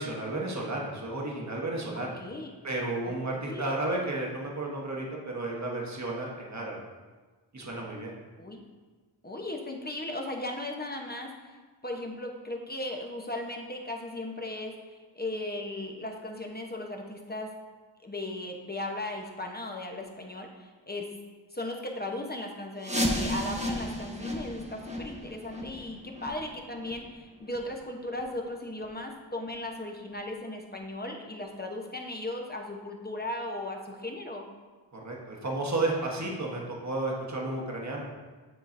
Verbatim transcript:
nacional venezolana, eso es original venezolana, Okey, pero hubo un artista sí. árabe que no me acuerdo el nombre ahorita, pero él la versiona en árabe y suena muy bien. Uy, uy, está increíble. O sea, ya no es nada más, por ejemplo, creo que usualmente casi siempre es el las canciones o los artistas de de habla hispana o de habla español, es son los que traducen las canciones, los que adaptan las canciones. Está superinteresante y qué padre que también de otras culturas, de otros idiomas, tomen las originales en español y las traduzcan ellos a su cultura o a su género. Correcto, el famoso Despacito, me tocó escucharlo en ucraniano.